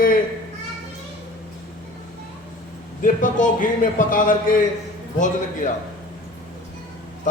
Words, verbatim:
दीपक को घी में पका करके भोजन किया।